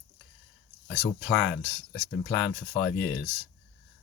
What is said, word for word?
It's all planned. It's been planned for five years.